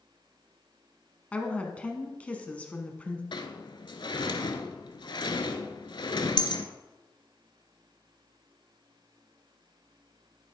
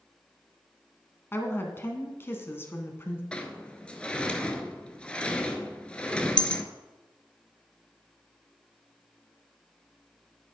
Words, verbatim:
I will have ten kisses from the princess.